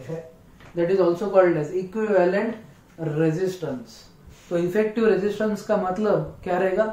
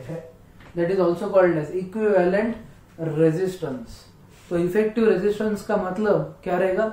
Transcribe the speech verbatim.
that is also called as equivalent resistance. तो effective resistance का मतलब क्या रहेगा?